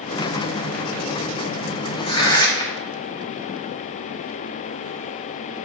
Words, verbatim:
(no speech)